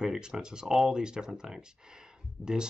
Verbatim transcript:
trade expenses, all these different things. This